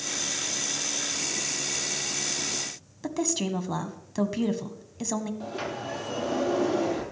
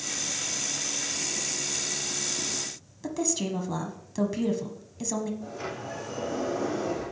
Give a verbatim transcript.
But this dream of love, though beautiful, is only